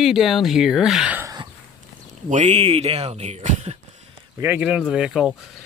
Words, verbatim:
Way down here, way down here. We gotta get into the vehicle.